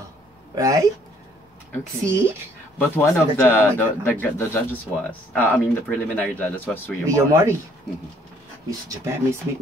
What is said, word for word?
Right? Okay. See? But one so of the the, the the judges was, uh, I mean the preliminary judges was Ryomori. Ryomori. Mm-hmm. Miss Japan, Miss